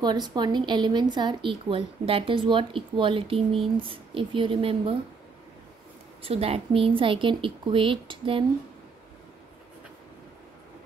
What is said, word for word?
corresponding elements are equal. That is what equality means, if you remember. So that means I can equate them.